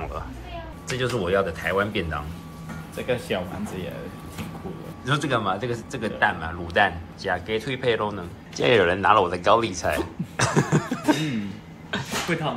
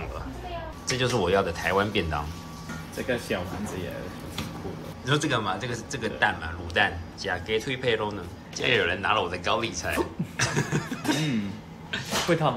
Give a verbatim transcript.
了。这就是我要的台湾便当。这个小盘子也挺酷的。你说这个吗？这个是这个蛋嘛，卤蛋加鸡腿配肉呢。竟然有人拿了我的高丽菜。嗯，会烫。